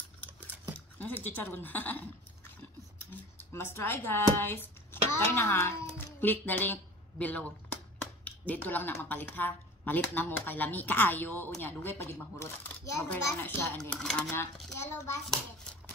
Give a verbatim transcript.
Ano siya chicharon? Must try guys. Try na ha. Click the link below. Dito lang na mapalit ha. Malit na mo kay lami kaayo. Unya, dugay pa yung mahurot. Yellow basket. Na siya, and then, ana. Yellow basket.